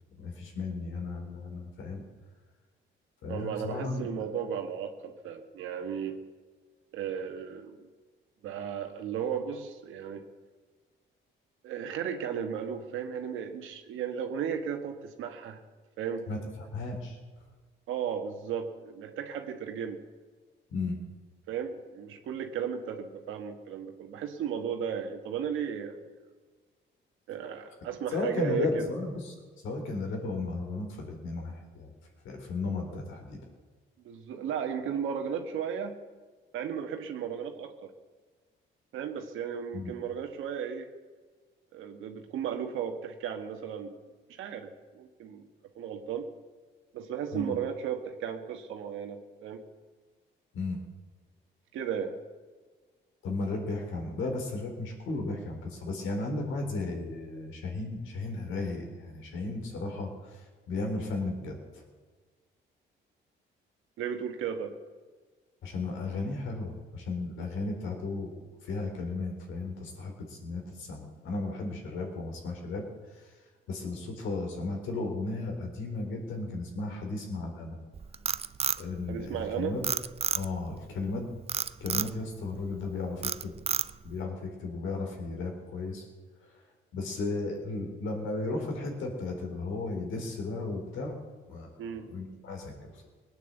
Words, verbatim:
ما فيش مني انا أنا فاهم. طب أنا بحس فبصراحة الموضوع بقى معقد فعلا يعني. آه، بقى اللي هو بص يعني، آه، خارج عن المألوف، فاهم يعني؟ مش يعني الأغنية كده تقعد تسمعها، فاهم؟ ما تفهمهاش. اه بالظبط، محتاج حد يترجم لك، امم. فاهم؟ مش كل الكلام انت هتبقى فاهمه، الكلام ده كله بحس الموضوع ده يعني. طب انا ليه آه، اسمع سواء حاجه كان هي الراب، كده؟ سواء بص سواء كان الراب او المهرجانات، فالاتنين واحد يعني في, في, في النمط ده تحديدا. بالز... لا يمكن المهرجانات شويه، مع اني ما بحبش المهرجانات اكتر، فاهم؟ بس يعني يمكن مم. المهرجانات شويه ايه، آه، بتكون مألوفه وبتحكي عن مثلا، مش عارف، ممكن اكون غلطان، بس بحس ان مم. المهرجانات شويه بتحكي عن قصه معينه، فاهم؟ مم. كده يعني. طب ما الراب بيحكي عن بقى، بس الراب مش كله بيحكي عن قصة، بس يعني عندك واحد زي شاهين شاهين رايق يعني، شاهين بصراحة بيعمل فن بجد. ليه بتقول كده طيب؟ عشان أغانيه حلوة، عشان الأغاني بتاعته فيها كلمات فاهم، تستحق إنها تتسمع. أنا ما بحبش الراب وما بسمعش راب، بس بالصدفة سمعت له أغنية قديمة جدا كان اسمها حديث مع الأنا. ال- هتسمع انا. الكلمات اه الكلمات الكلمات يا اسطى، الراجل ده بيعرف يكتب، بيعرف يكتب وبيعرف يراب كويس. بس آه، لما بيروح في الحتة بتاعت اللي هو يدس بقى وبتاع، ما امم. ما بيجيش معاه سكة بصراحة.